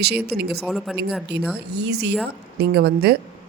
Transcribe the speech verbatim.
விஷயத்தை நீங்கள் ஃபாலோ பண்ணிங்க அப்படின்னா ஈஸியாக நீங்கள் வந்து